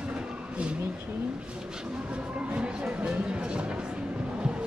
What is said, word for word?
이미지.